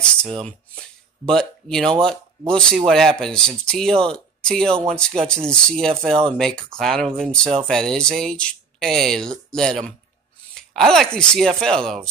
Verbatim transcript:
to them. But you know what? We'll see what happens. If T O wants to go to the C F L and make a clown of himself at his age, hey, let him. I like the C F L, though.